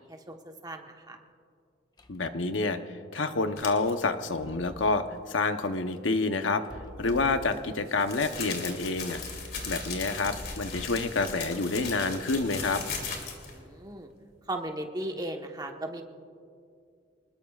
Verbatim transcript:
แค่ช่วงสั้นๆนะคะแบบนี้เนี่ยถ้าคนเขาสะสมแล้วก็สร้างคอมมูนิตี้นะครับหรือว่าจัดกิจกรรมแลกเปลี่ยนกันเองอ่ะแบบนี้ครับมันจะช่วยให้กระแสอยู่ได้นานขึ้นไหมครับคอมมูนิตี้เองนะคะก็มี